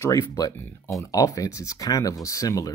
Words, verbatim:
strafe button. On offense, it's kind of a similar